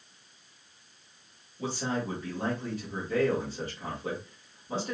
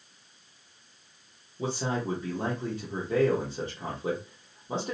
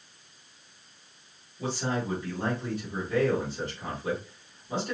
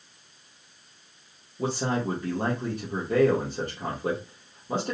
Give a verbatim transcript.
What side would be likely to prevail in such conflict must